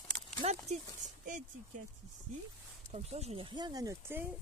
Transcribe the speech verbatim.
ma petite étiquette ici. Comme ça, je n'ai rien à noter.